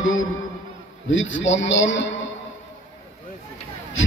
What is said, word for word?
হৃদস্পন্দন